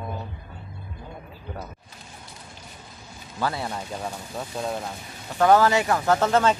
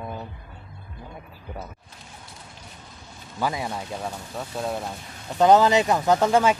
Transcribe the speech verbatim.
Mana yana akalarimiz va so'raveramiz. Assalomu alaykum. Sotildi